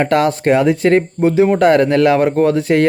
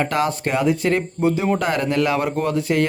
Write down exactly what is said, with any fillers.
Task. അത് ഇച്ചിരി ബുദ്ധിമുട്ടായിരുന്നു എല്ലാവർക്കും അത് ചെയ്യാൻ.